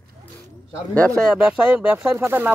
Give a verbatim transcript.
ব্যবসায়ী ব্যবসায়ী ব্যবসায়ীর খাতার নাম